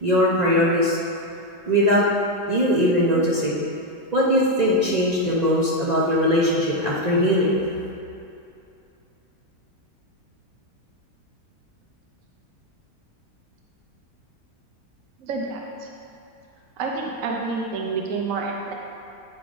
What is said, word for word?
your priorities without you even noticing. What do you think changed the most about your relationship after healing? The depth. I think everything became more intense.